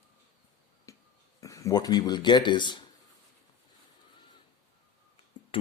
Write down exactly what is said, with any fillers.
what we will get is